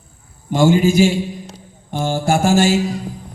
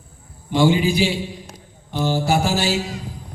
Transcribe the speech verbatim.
माऊली D J, ताता नाईक,